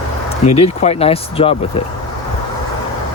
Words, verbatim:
And they did quite a nice job with it.